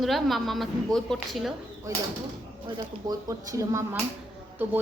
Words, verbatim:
বন্ধুরা মাম্মাম এখন বই পড়ছিল, ওই দেখো ওই দেখো বই পড়ছিল মাম্মাম। তো বই